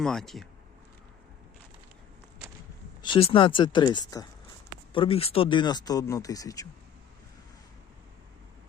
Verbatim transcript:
Маті. шістнадцять триста. Пробіг сто дев'яносто одну тисячу.